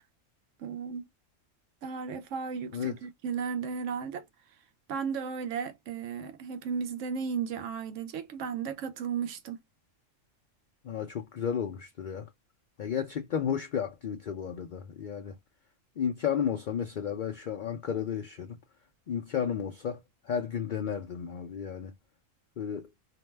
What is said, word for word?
Ee, Daha refahı yüksek Evet. ülkelerde herhalde. Ben de öyle e, hepimiz deneyince ailecek ben de katılmıştım. Aa, çok güzel olmuştur ya. Ya gerçekten hoş bir aktivite bu arada. Yani imkanım olsa mesela ben şu an Ankara'da yaşıyorum. İmkanım olsa her gün denerdim abi yani. Böyle